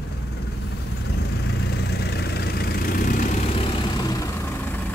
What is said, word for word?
(no speech)